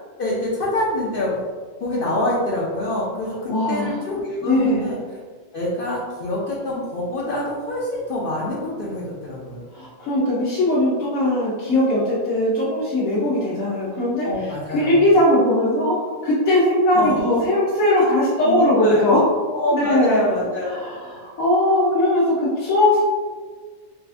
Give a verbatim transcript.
네 이렇게 찾았는데 거기 나와 있더라고요. 그래서 그때를 와 쭉 네. 읽었는데 내가 기억했던 거보다도 훨씬 더 많은 것들을 해 줬더라고요. 그러니까 그 십오 년 동안 기억이 어쨌든 쪼금씩 왜곡이 되잖아요. 그런데 어 그 맞아요. 일기장을 보면서 그때 생각이 더 어. 새록새록 다시 떠오른 거죠. 어 네. 맞아요, 맞아요. 어 그러면서 그 추억